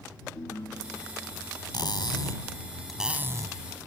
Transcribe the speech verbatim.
(no speech)